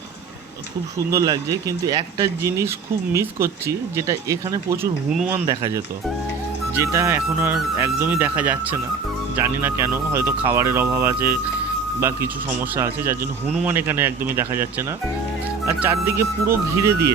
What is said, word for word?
খুব সুন্দর লাগছে, কিন্তু একটা জিনিস খুব মিস করছি, যেটা এখানে প্রচুর হনুমান দেখা যেত, যেটা এখন আর একদমই দেখা যাচ্ছে না। জানি না কেন, হয়তো খাবারের অভাব আছে বা কিছু সমস্যা আছে, যার জন্য হনুমান এখানে একদমই দেখা যাচ্ছে না। আর চারদিকে পুরো ঘিরে দিয়ে